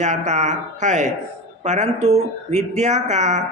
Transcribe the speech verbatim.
जाता है, परंतु विद्या का